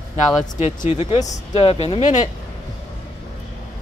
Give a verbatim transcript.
Now let's get to the good stuff in a minute.